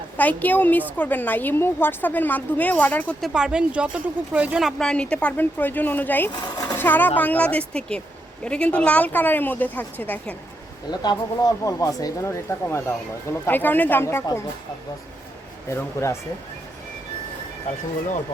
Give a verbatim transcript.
তাই কেউ মিস করবেন না। ইমো হোয়াটসঅ্যাপের মাধ্যমে অর্ডার করতে পারবেন, যতটুকু প্রয়োজন আপনারা নিতে পারবেন প্রয়োজন অনুযায়ী সারা বাংলাদেশ থেকে। এটা কিন্তু লাল কালারের মধ্যে থাকছে, দেখেন এগুলো কাপড়গুলো অল্প অল্প আছে, এই জন্য রেটটা কমায় দেওয়া হলো, এগুলো এই কারণে দামটা কম এরকম করে আছে, কালেকশনগুলো অল্প